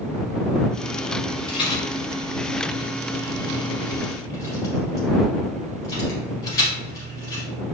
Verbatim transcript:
(no speech)